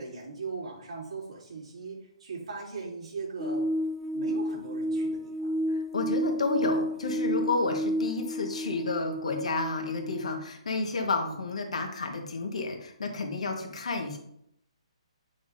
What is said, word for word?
的研究，网上搜索信息，去发现一些个没有很多人去的地方？我觉得都有，就是如果我是第一次去一个国家啊，一个地方，那一些网红的打卡的景点，那肯定要去看一下。